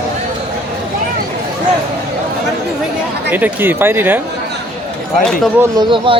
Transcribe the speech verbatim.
এটা কি পাইরি না? পাইরি তো বললো যে